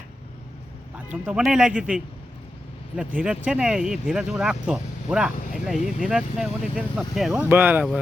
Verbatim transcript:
Bathroom તો મને લાગી હતી. એટલે ધીરજ છે ને એ ધીરજ હું રાખતો પૂરા, એટલે એ ધીરજ ને ઓલી ધીરજમાં ફેર હો. બરાબર.